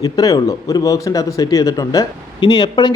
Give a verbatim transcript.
ഇത്രയേ ഉള്ളൂ. ഒരു ബോക്സിൻ്റെ അകത്ത് സെറ്റ് ചെയ്തിട്ടുണ്ട്. ഇനി എപ്പോഴെങ്കിലും